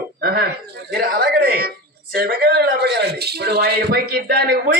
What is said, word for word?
మీరు అలాగనే సేవగా వెళ్ళండి. ఇప్పుడు ఆయన పైకి ఇద్దానికి పోయి